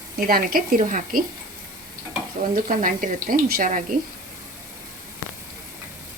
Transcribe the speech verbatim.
ನಿಧಾನಕ್ಕೆ ತಿರು ಹಾಕಿ. ಒಂದಕ್ಕೊಂದು ಅಂಟಿರುತ್ತೆ, ಹುಷಾರಾಗಿ.